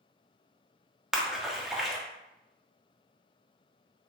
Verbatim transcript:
(no speech)